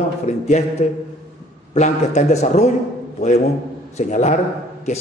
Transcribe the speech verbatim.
Frente a este plan que está en desarrollo, podemos señalar